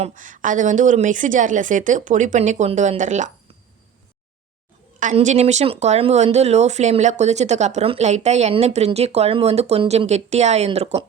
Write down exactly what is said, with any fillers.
அதை வந்து ஒரு மிக்ஸி ஜாரில் சேர்த்து பொடி பண்ணி கொண்டு வந்துடலாம். அஞ்சு நிமிஷம் குழம்பு வந்து லோ ஃப்ளேமில் கொதிச்சதுக்கப்புறம் லைட்டாக எண்ணெய் பிரிஞ்சு குழம்பு வந்து கொஞ்சம் கெட்டியாக இருந்திருக்கும்.